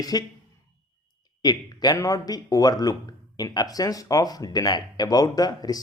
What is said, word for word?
it cannot be overlooked in absence of denial about the